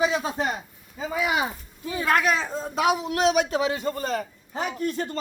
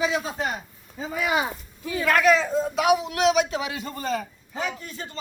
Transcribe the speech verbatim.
তুই রাগে দাও লয়ে বাইতে পারিস বলে হ্যাঁ কি সে